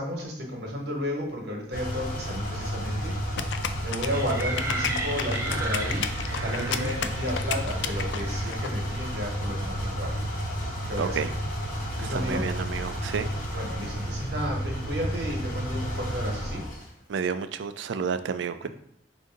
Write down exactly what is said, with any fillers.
Estamos este, conversando luego porque ahorita ya tengo que salir precisamente. Me voy a guardar en principio la lista de ahí para que me metida plata, pero que siempre me quiero ya por los minutos. Ok. Está muy bien, amigo. Sí. Bueno, listo. Entonces nada, cuídate y te mando un fuerte abrazo, ¿sí? Me dio mucho gusto saludarte, amigo.